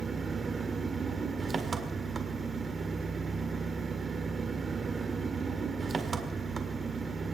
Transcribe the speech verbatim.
(no speech)